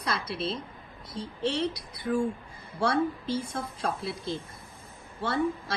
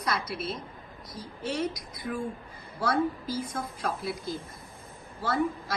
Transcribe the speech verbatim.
Saturday, he ate through one piece of chocolate cake. One